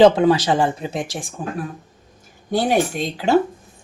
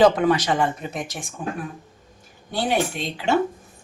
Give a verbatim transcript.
లోపల మసాలాలు ప్రిపేర్ చేసుకుంటున్నాను. నేనైతే ఇక్కడ